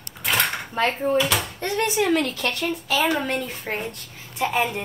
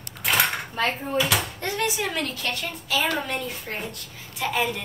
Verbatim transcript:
microwave. This is basically a mini kitchen and a mini fridge to end it.